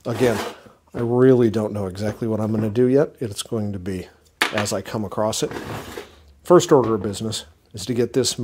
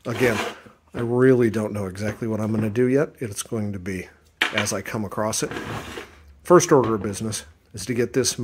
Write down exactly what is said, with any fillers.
Again, I really don't know exactly what I'm going to do yet. It's going to be as I come across it. First order of business is to get this